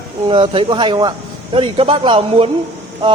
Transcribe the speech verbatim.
thấy có hay không ạ? Thế thì các bác nào muốn